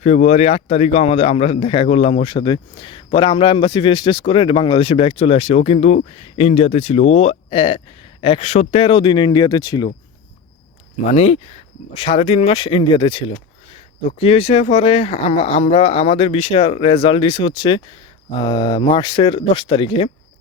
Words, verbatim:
ফেব্রুয়ারি আট তারিখও আমাদের আমরা দেখা করলাম ওর সাথে। পরে আমরা এম্বাসি ফেস টেস্ট করে বাংলাদেশে ব্যাক চলে আসছি। ও কিন্তু ইন্ডিয়াতে ছিল, ও একশো তেরো দিন ইন্ডিয়াতে ছিল, মানে সাড়ে তিন মাস ইন্ডিয়াতে ছিল। তো কী হয়েছে পরে আমরা আমাদের বিষয়ের রেজাল্ট দিছে হচ্ছে মার্চের দশ তারিখে।